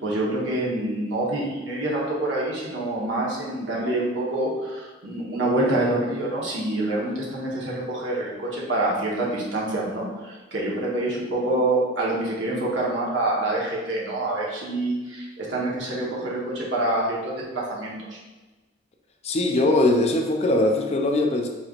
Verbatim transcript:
Pues yo creo que no, di- no iría tanto por ahí, sino más en darle un poco mm, una vuelta de tornillo, ¿no? Si realmente es tan necesario coger el coche para ciertas distancias, ¿no? Que yo creo que ahí es un poco a lo que se quiere enfocar más la, la D G T, ¿no? A ver si es tan necesario coger el coche para ciertos desplazamientos. Sí, yo ese enfoque la verdad es que no lo había pensado.